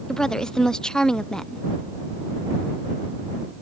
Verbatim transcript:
Your brother is the most charming of men.